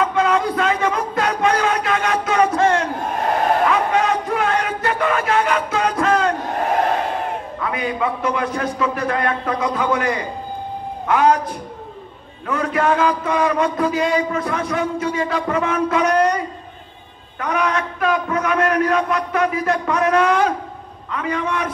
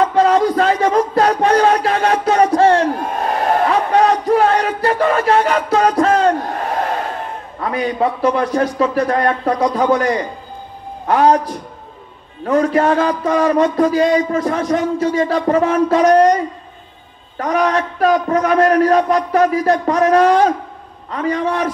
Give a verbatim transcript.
আপনারা আবু সাঈদ মুক্তার পরিবারকে আঘাত করেছেন, আপনারা জুলাইয়ের চেতনাকে আঘাত করেছেন। আমি বক্তব্য শেষ করতে চাই একটা কথা বলে, আজ নূরকে আঘাত করার মধ্য দিয়ে এই প্রশাসন যদি এটা প্রমাণ করে তারা একটা প্রোগ্রামের নিরাপত্তা দিতে পারে না, আমি আমার